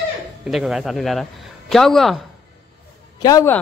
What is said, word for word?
देखो गाइस आदमी ला रहा है। क्या हुआ क्या हुआ?